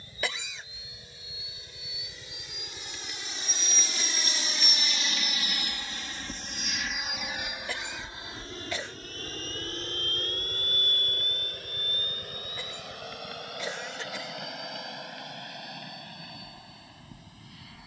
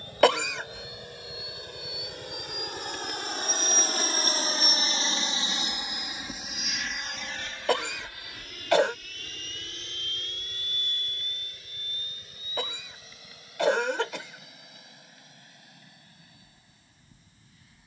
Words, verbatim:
(no speech)